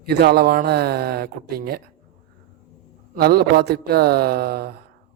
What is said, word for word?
இது அளவான குட்டிங்க. நல்லா பார்த்துக்கிட்டா